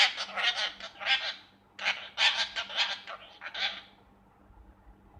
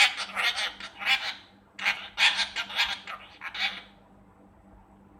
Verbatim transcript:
(no speech)